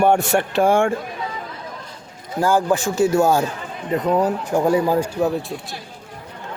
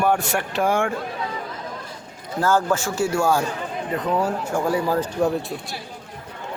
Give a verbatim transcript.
আমার সেক্টর নাগ বাসুকি দ্বার দেখুন সকালে মানুষ কিভাবে ছুটছে।